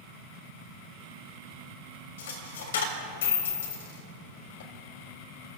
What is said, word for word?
(no speech)